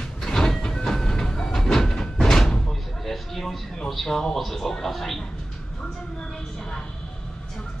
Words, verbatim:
当時設です。黄色い線の内側をご通行ください。到着の電車は直通